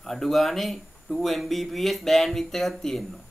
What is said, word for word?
අඩු ගානේ two M B P S bandwidth එකක් තියෙනවා.